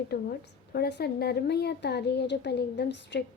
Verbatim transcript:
towards, थोड़ा सा नरमैया तारी है जो पहले एकदम स्ट्रिक्ट